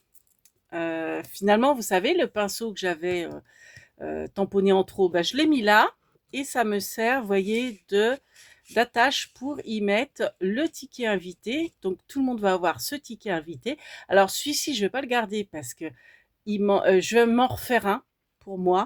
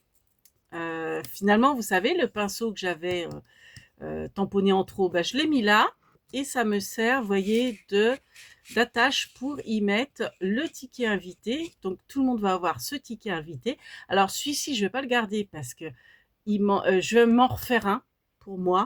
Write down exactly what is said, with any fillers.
Heu, finalement, vous savez, le pinceau que j'avais, heu heu, tamponné en trop, bah, je l'ai mis là et ça me sert, vous voyez, de d'attache pour y mettre le ticket invité. Donc tout le monde va avoir ce ticket invité. Alors celui-ci, je vais pas le garder parce qu'il m'en heu, je vais m'en refaire un pour moi.